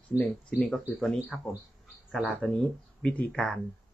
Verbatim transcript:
ชิ้นหนึ่งชิ้นหนึ่งก็คือตัวนี้ครับผมกะลาตัวนี้วิธีการ